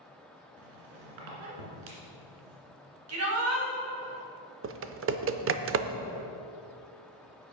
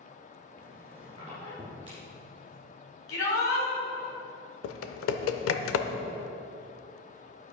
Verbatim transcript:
Get off!